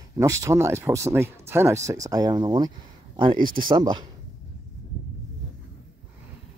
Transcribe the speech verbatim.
In Rosh Hashanah, that is approximately ten oh six a m in the morning, and it is December.